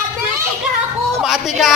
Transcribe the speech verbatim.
Ate ka ako! Ate ka!